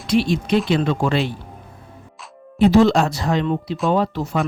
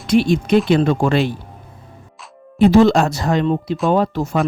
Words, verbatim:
ঈদকে কেন্দ্র করেই। ঈদুল আজহায় মুক্তি পাওয়া তুফান